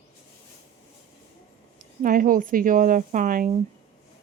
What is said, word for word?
I hope you all are fine.